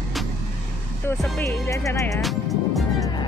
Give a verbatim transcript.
Tuh sepi, lihat sana ya.